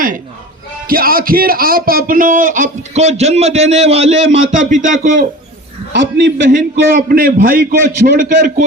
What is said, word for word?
कि आखिर आप अपनों आपको जन्म देने वाले माता पिता को, अपनी बहन को, अपने भाई को छोड़कर